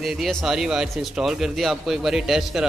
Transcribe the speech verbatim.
दे दिया, सारी wires install कर दिया। आपको एक बार टेस्ट करा